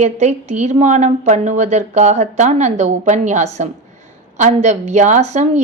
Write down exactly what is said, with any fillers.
தீர்மானம் பண்ணுவதற்காகத்தான் அந்த உபன்யாசம். அந்த வியாசம்